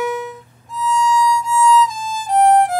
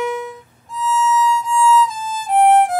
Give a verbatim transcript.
(no speech)